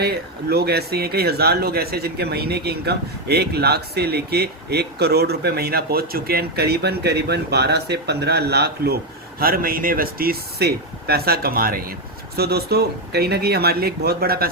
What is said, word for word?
लोग ऐसे हैं, कई हजार लोग ऐसे हैं जिनके महीने की इनकम एक लाख से लेके एक करोड़ रुपए महीना पहुंच चुके हैं। करीबन करीबन बारह से पंद्रह लाख लोग हर महीने वेस्टीज से पैसा कमा रहे हैं। सो दोस्तों, कहीं ना कहीं हमारे लिए एक बहुत बड़ा पैसा